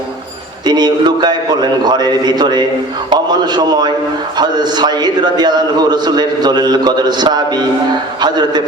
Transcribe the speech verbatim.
তিনি লুকায় পড়লেন ঘরের ভিতরে। অমন সময় হযরত সাঈদ রাদিয়াল্লাহু আনহু রাসূলের জলিল কদর সাহাবী হযরত